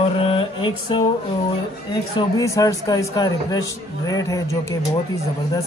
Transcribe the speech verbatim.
और एक सौ एक सौ बीस हर्ट्ज का इसका रिफ्रेश रेट है जो कि बहुत ही ज़बरदस्त